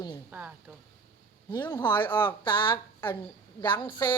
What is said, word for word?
นี่ป้าตัวยิงหอยออกจากอันดังเซ